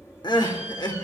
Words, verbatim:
(no speech)